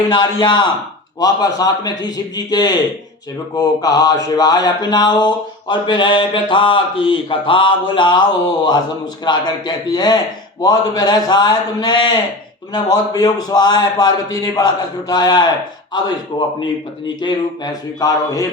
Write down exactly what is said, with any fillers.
नारियां वहां पर साथ में थी शिव जी के। शिव को कहा शिवाय अपनाओ और विरह व्यथा की कथा बुलाओ। हंस मुस्कुरा कर कहती है बहुत विरह सहा है तुमने तुमने बहुत वियोग सहा है, पार्वती ने बड़ा कष्ट उठाया है, अब इसको अपनी पत्नी के रूप में स्वीकारो हे